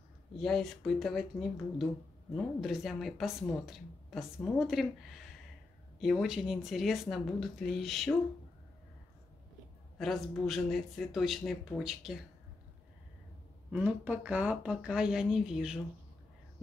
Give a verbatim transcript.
я испытывать не буду. Ну, друзья мои, посмотрим. Посмотрим. И очень интересно, будут ли еще разбуженные цветочные почки. Ну, пока, пока я не вижу.